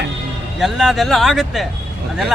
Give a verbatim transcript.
ಎಲ್ಲದೆಲ್ಲ ಆಗುತ್ತೆ ಅದೆಲ್ಲ